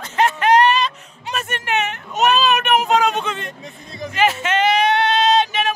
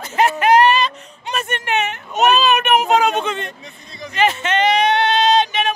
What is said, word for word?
machine ne waaw waaw doomu fara bu ko fi